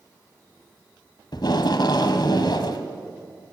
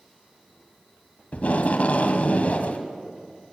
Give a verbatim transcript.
(no speech)